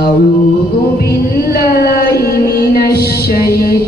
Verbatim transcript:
أعوذ بالله من الشيطان